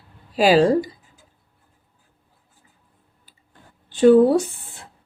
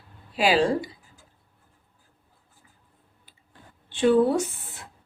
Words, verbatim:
held, choose,